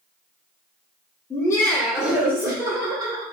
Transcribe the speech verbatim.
Nie!